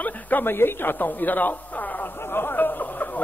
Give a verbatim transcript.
का मैं यही चाहता हूँ, इधर आओ।